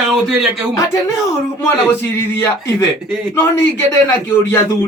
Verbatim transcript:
Oteria que huma. Ateneo, mwana wa Siridia, ive. No ni gede na kiuria thu.